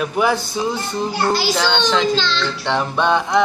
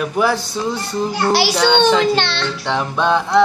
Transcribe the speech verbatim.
Buat susu muda saja tambah